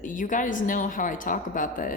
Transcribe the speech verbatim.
You guys know how I talk about this.